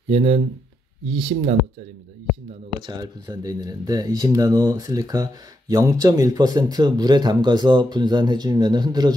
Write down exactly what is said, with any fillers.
얘는 이십 나노짜리입니다. 이십 나노가 잘 분산되어 있는 애인데 이십 나노 실리카 영 점 일 퍼센트 물에 담가서 분산해 주면 흔들어